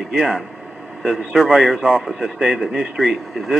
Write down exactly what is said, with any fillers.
Again, says the surveyor's office has stated that New Street is this